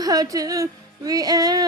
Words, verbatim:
How to react.